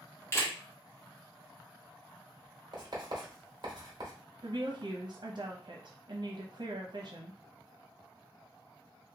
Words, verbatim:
The real hues are delicate and need a clearer vision.